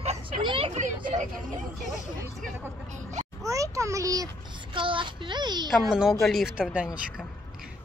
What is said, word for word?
Ой, там лифт, скалопрыг. Там много лифтов, Данечка.